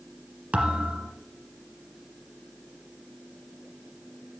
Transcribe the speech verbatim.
(no speech)